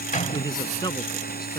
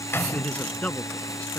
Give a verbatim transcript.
It is a double fold.